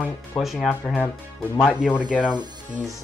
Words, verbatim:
pushing after him. We might be able to get him. He's